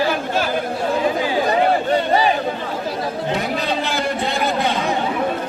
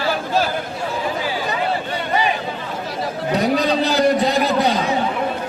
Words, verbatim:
బంగారం జాగ్రత్త.